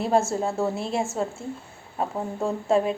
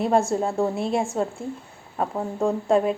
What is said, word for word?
बाजूला दोन्ही गॅसवरती आपण दोन तवे